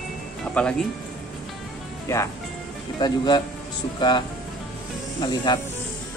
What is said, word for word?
Apalagi ya kita juga suka melihat